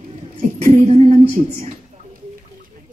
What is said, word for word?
E credo nell'amicizia.